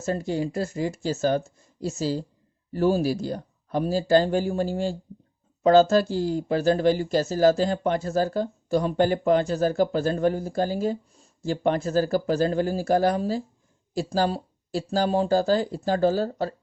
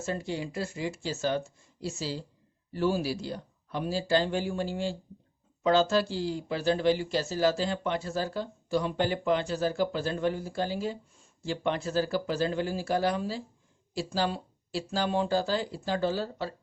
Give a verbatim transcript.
Percent के interest rate के साथ इसे लोन दे दिया। हमने टाइम वैल्यू मनी में पढ़ा था कि प्रेजेंट वैल्यू कैसे लाते हैं पाँच हज़ार का, तो हम पहले पाँच हज़ार का प्रेजेंट वैल्यू निकालेंगे। ये पाँच हज़ार का प्रेजेंट वैल्यू निकाला हमने, इतना इतना अमाउंट आता है, इतना डॉलर, और